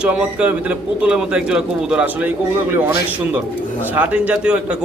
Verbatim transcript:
চমৎকার ভিতরে পুতুলের মতো একজোড়া কবুতর। আসলে এই কবুতরগুলি অনেক সুন্দর, শাটিন জাতীয় একটা